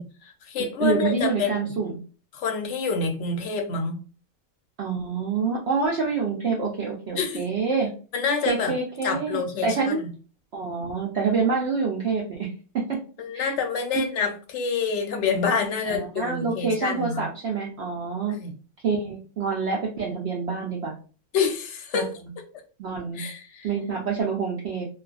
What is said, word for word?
คิดว่าหรือไม่ได้อยู่ในน่าจะเป็นการสุ่มคนที่อยู่ในกรุงเทพมั้งอ๋ออ๋อฉันไม่อยู่กรุงเทพโอเคโอเคโอเคมันน่าเคเคจะแบบเคจับโลเคแต่ฉันชันอ๋อแต่ทะเบียนบ้านก็อยู่กรุงเทพนี่ มันน่าจะไม่ได้นับที่ทะเบียนบ้านน่าอ่าจะดูโลเคโลเคชันโทรชันมั้งศัพท์ใช่ไหมอ๋อใช่โอเคงอนและไปเปลี่ยนทะเบียนบ้านดีกว่าเอองอนไม่นับว่าฉันเป็นกรุงเทพ